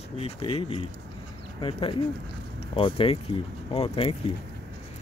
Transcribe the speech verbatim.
Sweet baby. Can I pet you? Oh, thank you. Oh, thank you.